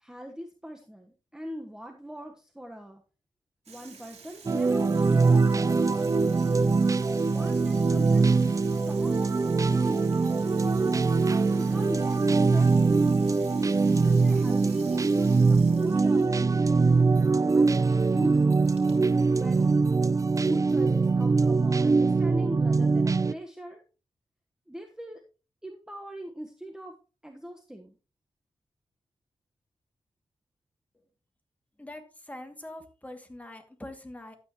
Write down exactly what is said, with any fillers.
Health is personal, and what works for a one person may not work for another. One discussion talks on next steps. You can say healthy eating should support uh, well-being when food choices come from uh, understanding rather than a pressure. They feel empowering instead of exhausting. That sense of personali- personali-